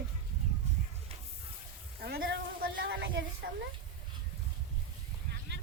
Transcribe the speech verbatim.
আমাদের এরকম করলে হবে না গেটের সামনে।